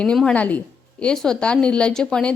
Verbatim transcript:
म्हणाली. ए स्वतः निर्लज्जपणे